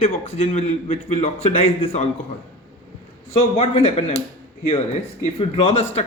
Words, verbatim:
oxygen will, which will oxidize this alcohol. So what will happen here is, if you draw the structure